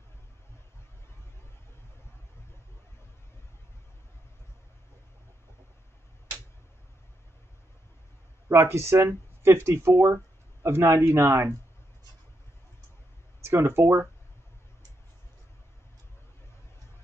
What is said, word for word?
Rakisen, fifty-four of ninety-nine. It's going to four.